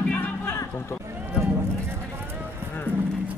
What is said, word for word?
Punto.